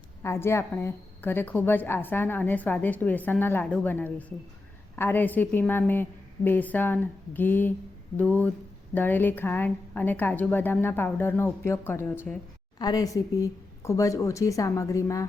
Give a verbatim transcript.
આજે આપણે ઘરે ખૂબ જ આસાન અને સ્વાદિષ્ટ બેસનના લાડુ બનાવીશું. આ રેસીપીમાં મેં બેસન, ઘી, દૂધ, દળેલી ખાંડ અને કાજુ બદામના પાવડરનો ઉપયોગ કર્યો છે. આ રેસીપી ખૂબ જ ઓછી સામગ્રીમાં